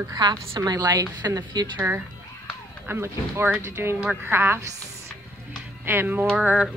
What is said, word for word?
crafts in my life in the future. I'm looking forward to doing more crafts and more